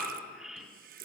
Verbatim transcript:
(no speech)